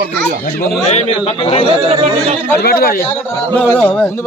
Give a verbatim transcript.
మీరు